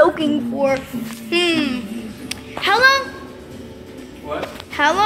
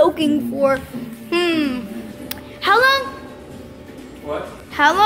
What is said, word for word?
Looking for, hmm, how long? What? How long?